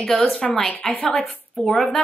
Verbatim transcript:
It goes from like, I felt like four of them